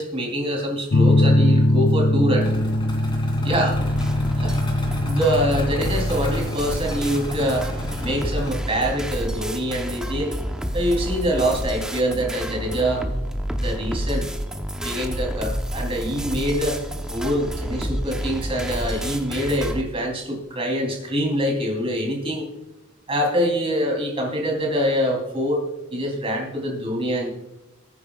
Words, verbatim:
making uh, some strokes and he'll go for two run. Yeah, the Jadeja is the only person he would uh, make some pair with uh, Dhoni and they. Uh, you see the last I P L that uh, Jadeja, the recent winning the cup, and uh, he made the whole Chennai Super Kings and uh, he made uh, every fans to cry and scream like every, anything. After he, uh, he completed that uh, uh, four, he just ran to the Dhoni and